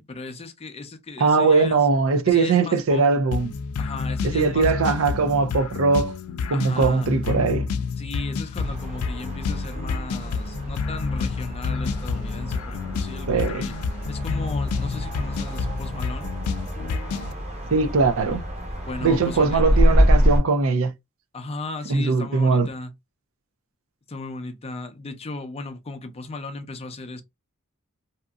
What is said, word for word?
Pero ese es que, ese es que... Ah, bueno, es, es que sí, ese es el tercer pop. álbum. Ajá, ese, ese ya tira ajá, como pop rock, como ajá. country por ahí. Sí, ese es cuando como que ya empieza a ser más, no tan regional estadounidense, porque sí, el Pero... country es como, no sé si conoces Post Malone. Sí, claro. Bueno, de hecho, pues, Post Malone tiene una canción con ella. Ajá, sí, está muy bonita. Álbum. Está muy bonita. De hecho, bueno, como que Post Malone empezó a hacer esto